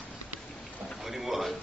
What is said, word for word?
twenty-one